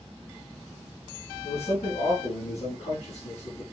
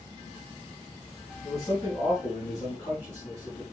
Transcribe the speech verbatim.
There was something awful in his unconsciousness of the